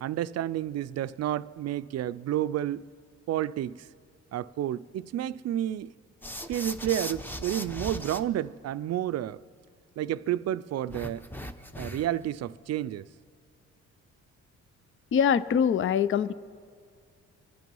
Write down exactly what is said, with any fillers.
Understanding this does not make a global politics uh, cold. It makes me feel clear, very more grounded and more uh, like a prepared for the uh, realities of changes. Yeah, true. I completely